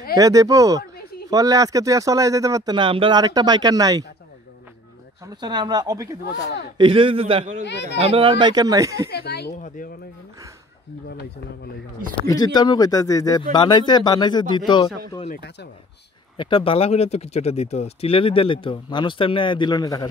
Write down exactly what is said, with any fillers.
এ দীপু বললে আজকে তুই আর চলাই যেতে পারত না, আমরা আরেকটা বাইকার নাই, সমস্যা নাই, আমরা অপেক্ষা দিব চালাতে, এইটা দিতে যা, আমরা আর বাইকার নাই। লোহা দিয়ে বানাইছে না, কি বানাইছে না বানাইছে এটা তো আমি কইতাছি যে বানাইছে বানাইছে দিত একটা বালা করে তো কিছুটা দিত, স্টিলেরই দিলে তো মানুষ তো এমনি দিল না টাকা।